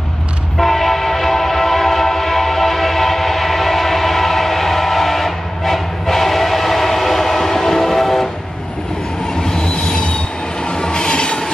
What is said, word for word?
(no speech)